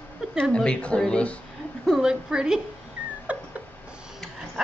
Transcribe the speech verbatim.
and, and look be clueless. Pretty. Look pretty.